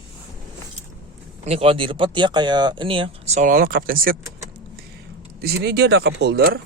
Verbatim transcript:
Ini kalau direpat ya kayak ini ya, seolah-olah captain seat. Di sini dia ada cup holder.